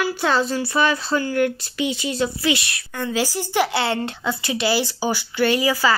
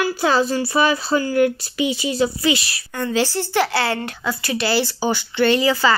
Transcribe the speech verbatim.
one thousand five hundred species of fish. And this is the end of today's Australia Fact.